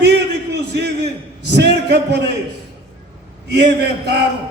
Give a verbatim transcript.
proibido, inclusive, ser camponês. E inventaram